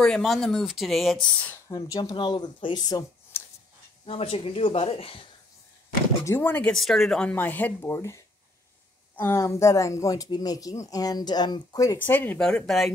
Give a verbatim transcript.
I'm on the move today. It's I'm jumping all over the place, so not much I can do about it. I do want to get started on my headboard um, that I'm going to be making, and I'm quite excited about it, but I